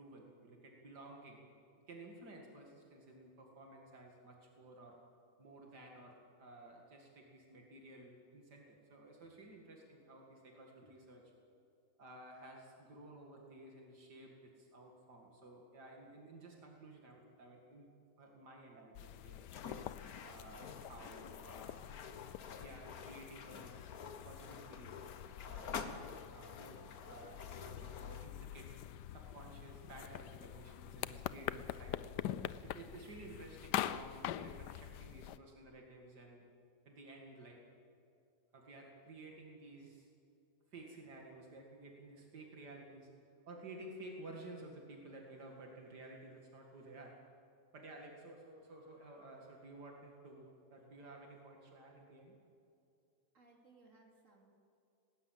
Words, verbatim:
will get belonging can influence persistence in performance as much more or more than or uh, just like this material incentive. So, so it's really interesting how the psychological research uh, has grown over the years and shaped its outform. So yeah, in, in, in just conclusion, I would, I would in uh, my end, I would say uh, how uh, yeah, creating subconscious pattern recognitions in this area of science. It- It's really interesting how we are constructing these personal narratives, and at the end, like uh, we are creating these fake scenarios, we are creating these fake realities, or creating fake versions of the people that we love, but in reality, that's not who they are. But yeah, like so, so, so, so, uh, uh, so do you want to? Uh, do you have any points to add in the end? I think you have some.